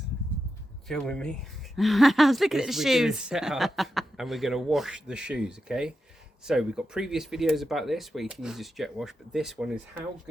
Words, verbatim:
Filming me? I was looking at the shoes. Set up and we're going to wash the shoes, okay? So we've got previous videos about this where you can use this jet wash, but this one is how good